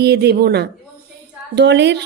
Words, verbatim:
দিয়ে দেব না। দলের